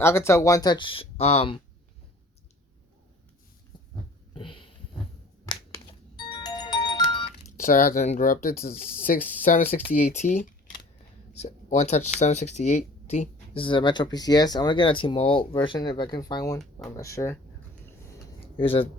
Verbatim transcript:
Nagato One Touch, um, sorry I had to interrupt it. It's a six, seven sixty-eight T, One Touch seven sixty-eight T. This is a Metro P C S. I'm gonna get a T-Mobile version if I can find one. I'm not sure. Here's a